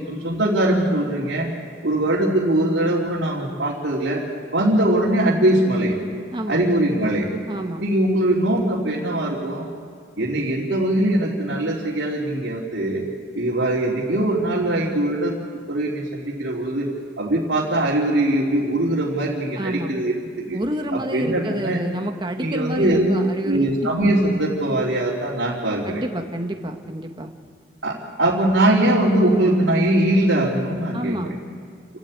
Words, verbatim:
சொந்தக்காரன்னு சொல்றீங்க. ஒரு வருடத்துக்கு ஒரு தடவ கூட நாம பார்த்ததில்ல. வந்த உடனே அட்வைஸ் மழை. ஆமா. அறிவுரை மழை. ஆமா. நீங்க உங்களுடைய நோக்கம் அப்ப என்னவா இருக்கணும்? என்னை எந்த வகையிலும் எனக்கு நல்லது செய்யாத நீங்க வந்து இவ என்னைக்கோ ஒரு நாள் ஐந்து வருடத்துக்கு பிறகு என்னை சந்திக்கிற பொழுது, அப்படியே பார்த்தா அறிவுரை எப்படி உருகுற மாரி நீங்க ஆமா. நடிக்கிறது இருக்குது. உருகுற அப்ப மாதிரி என்ன இருக்காது. பண்ண, நமக்கு நீங்க அடிக்கிற வந்து மாரி இருக்கும் அறிவுரை. ஒரு சமய சந்தர்ப்பவாதியாக தான் நான் பார்க்கிறேன். கண்டிப்பா, கண்டிப்பா, கண்டிப்பா. அ அப்ப நான் ஏன் வந்து உங்களுக்கு நான் ஏன் ஈல்ட் ஆகணும்னு நான் ஆமா. கேட்கிறேன்.